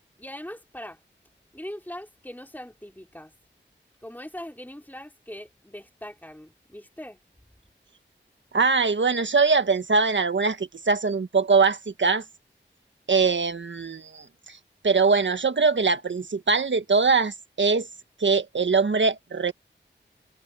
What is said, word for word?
Y además, pará, green flags que no sean típicas. Como esas green flags que destacan, ¿viste? Ay, bueno, yo había pensado en algunas que quizás son un poco básicas, em, pero bueno, yo creo que la principal de todas es que el hombre